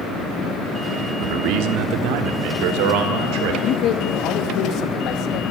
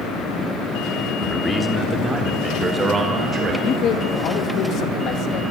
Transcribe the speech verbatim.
The reason that the diamond makers are on entree. You could always do something by saying